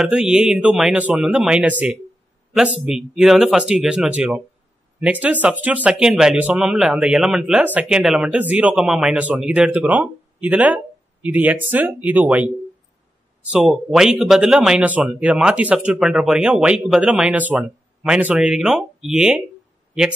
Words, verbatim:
அடுத்து a into minus one வந்து minus a plus b. இதை வந்து first equation வச்சுக்கிறோம். Next substitute second value. சொன்னோம்ல அந்த elementல second element zero, minus one. இதை எடுத்துக்கிறோம். இதுல இது x, இது y. So y க்கு பதிலா minus one. இதை மாத்தி substitute பண்ற போறீங்க. y க்கு பதிலா minus one. minus one எழுதிக்கணும். a x